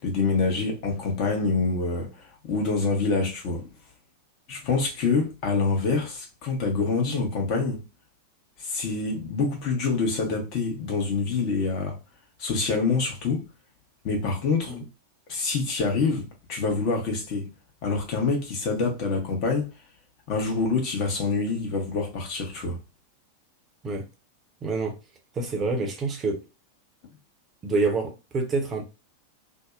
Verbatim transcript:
de déménager en campagne ou, euh, ou dans un village, tu vois. Je pense que, à l'inverse, quand tu as grandi en campagne, c'est beaucoup plus dur de s'adapter dans une ville et à, socialement surtout. Mais par contre, si tu y arrives, tu vas vouloir rester. Alors qu'un mec qui s'adapte à la campagne, un jour ou l'autre, il va s'ennuyer, il va vouloir partir, tu vois. Ouais, ouais, non. Ça, c'est vrai, mais je pense que doit y avoir peut-être un